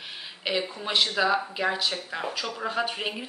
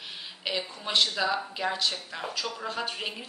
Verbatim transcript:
E, kumaşı da gerçekten çok rahat. Rengini